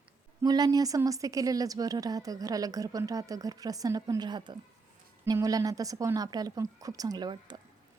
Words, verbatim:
मुलांनी असं मस्ती केलेलंच बरं राहतं. घराला घर पण राहतं, घर प्रसन्न पण राहतं आणि मुलांना तसं पाहून आपल्याला पण खूप चांगलं वाटतं.